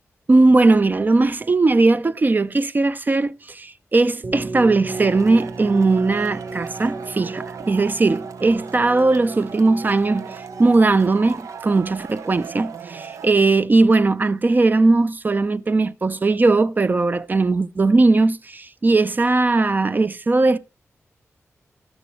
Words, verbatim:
Mm, Bueno, mira, lo más inmediato que yo quisiera hacer es establecerme en una casa fija. Es decir, he estado los últimos años mudándome con mucha frecuencia. Eh, y bueno, antes éramos solamente mi esposo y yo, pero ahora tenemos dos niños. Y esa, eso de